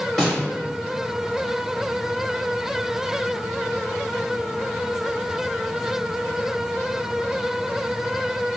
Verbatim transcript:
(no speech)